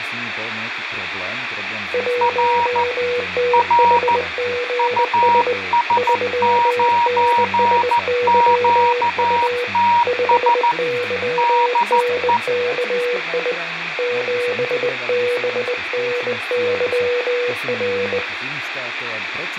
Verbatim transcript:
s nimi bol nejaký problém, problém v zmysle, že by sme každý deň videli v médiách, že odkedy prišli v marci, tak vlastne nemajú sa ako integrovať, problémy sú s nimi a tak ďalej. Tedy vidíme, čo sa stalo? Oni sa vrátili späť na Ukrajinu, alebo sa integrovali do slovenskej spoločnosti, alebo sa posunuli do nejakých iných štátov, a prečo